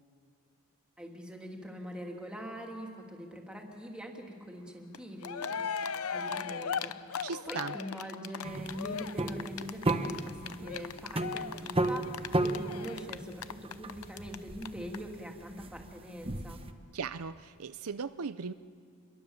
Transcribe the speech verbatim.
Hai bisogno di promemoria regolari, foto dei preparativi, anche piccoli incentivi. Ci sta. Puoi coinvolgere i membri dell'organizzazione per sentire parte attiva e riconoscere soprattutto pubblicamente l'impegno crea tanta appartenenza. Chiaro. E se dopo i primi